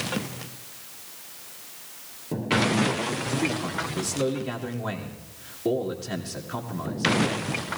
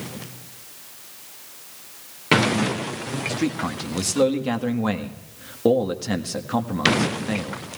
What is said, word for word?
Street fighting was slowly gathering way. All attempts at compromise failed.